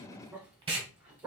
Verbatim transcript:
(no speech)